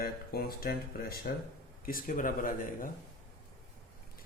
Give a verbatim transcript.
constant pressure किसके बराबर आ जाएगा,